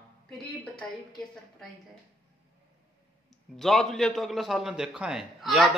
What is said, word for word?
फिर ये बताइए क्या सरप्राइज है? जा तो ले तो अगले साल ने देखा है याद